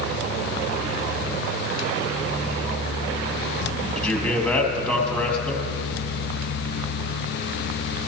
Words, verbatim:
Did you hear that? The doctor asked them.